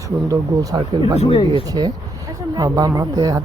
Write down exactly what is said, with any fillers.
সুন্দর গোল সার্কেল বানিয়ে দিয়েছে বাম হাতে